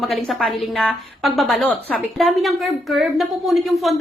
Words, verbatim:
magaling sa paneling na pagbabalot. Sabi ko, dami ng curve-curve, napupunit yung font